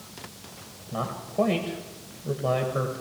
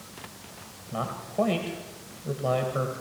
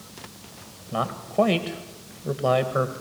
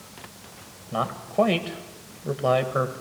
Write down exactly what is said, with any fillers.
Not quite, replied Perk.